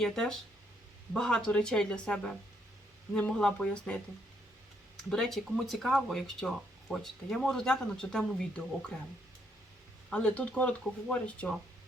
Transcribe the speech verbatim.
Я теж багато речей для себе не могла пояснити. До речі, кому цікаво, якщо хочете, я можу зняти на цю тему відео окремо. Але тут коротко говорю, що